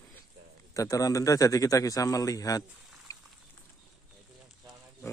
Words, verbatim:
dataran rendah, jadi kita bisa melihat